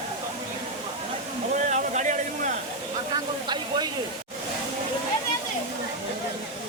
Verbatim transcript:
હવે ગાડી આડી તાઈ કોઈ